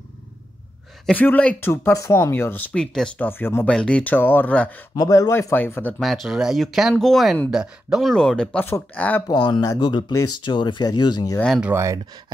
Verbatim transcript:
If you'd like to perform your speed test of your mobile data or uh, mobile Wi-Fi for that matter, uh, you can go and uh, download a Perfect app on uh, Google Play Store if you are using your Android.